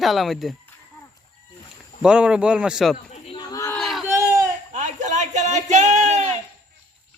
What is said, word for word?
খেলার মধ্যে বড় বড় বল মার সব